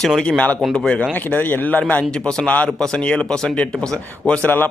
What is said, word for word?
வரைக்கும் மேலே கொண்டு போயிருக்காங்க. கிட்டத்தட்ட எல்லாருமே அஞ்சு பர்சன்ட் ஆறு பர்சன்ட் ஏழு பர்சன்ட் எட்டு பர்சன்ட் ஒரு சிலலாம்